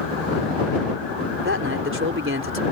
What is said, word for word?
That night, the troll began to tell